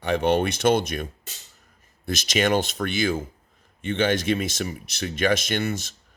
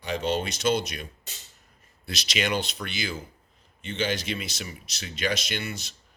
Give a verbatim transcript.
I've always told you, this channel's for you. You guys give me some suggestions